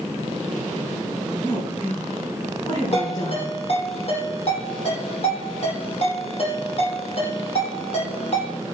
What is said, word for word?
What have I done?